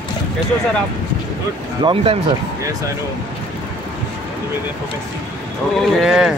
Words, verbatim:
कैसे हो सर आप? Good. Long time sir. Yes, I know. Okay.